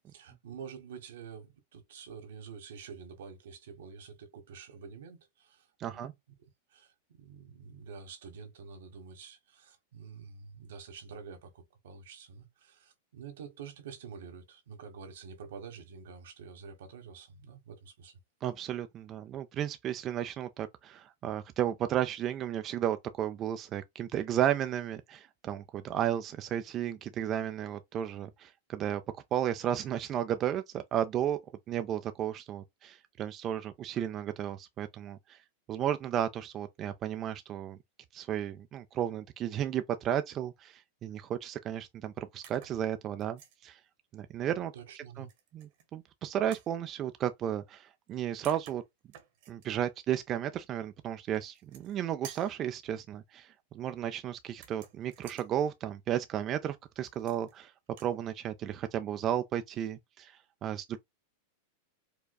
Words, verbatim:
Может быть, э, тут организуется еще один дополнительный стимул. Если ты купишь абонемент, э, Ага. м, для студента, надо думать, м, достаточно дорогая покупка получится, да. Но это тоже тебя стимулирует. Ну, как говорится, не пропадать же деньгам, что я зря потратился, да, в этом смысле. Абсолютно, да. Ну, в принципе, если начну так, а, хотя бы потрачу деньги, у меня всегда вот такое было с э, какими-то экзаменами, там какой-то айлс, эс эй ти, какие-то экзамены, вот тоже, когда я покупал, я сразу начинал готовиться, а до вот не было такого, что вот прям тоже усиленно готовился. Поэтому, возможно, да, то, что вот я понимаю, что какие-то свои, ну, кровные такие деньги потратил, и не хочется, конечно, там пропускать из-за этого, да. Да, и, наверное, вот Точно, да. какие-то, м, п постараюсь полностью вот как бы не сразу вот, м, бежать десять километров, наверное, потому что я с немного уставший, если честно. Возможно, начну с каких-то вот микрошагов, там пять километров, как ты сказал, попробую начать или хотя бы в зал пойти. А, с дру